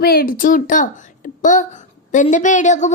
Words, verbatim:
പേടിച്ചു കേട്ടോ. ഇപ്പൊ എന്റെ പേടിയൊക്കെ